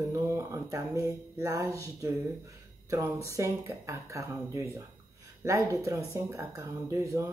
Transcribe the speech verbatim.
Nous avons entamé l'âge de trente-cinq à quarante-deux ans. L'âge de trente-cinq à quarante-deux ans,